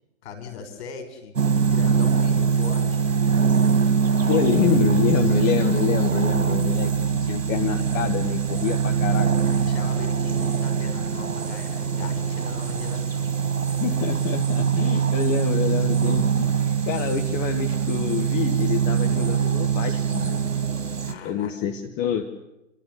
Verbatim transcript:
Camisa sete, grandão, bem forte. Eu lembro, lembro, lembro, lembro, lembro, moleque. Tinha perna arcada, né? Corria pra caraca. Chamava ele de tá vendo? Não, cara. A gente da nova geração. Eu lembro, eu lembro dele. Cara, a última vez que eu vi, ele tava jogando no Vasco. Eu não sei se tu